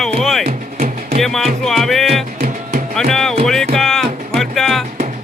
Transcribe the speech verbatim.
હોય એ માણસો આવે અને હોળિકા ફરતા